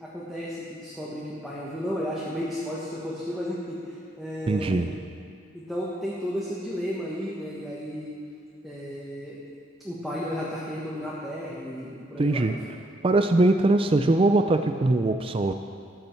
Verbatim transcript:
acontece que descobre que o pai é um vilão, eu acho que é meio esporte se eu for assistir, mas enfim. É, Entendi. Então tem todo esse dilema aí, né? E aí é, o pai já está querendo dominar a terra. E Entendi. Parece bem interessante. Eu vou botar aqui como opção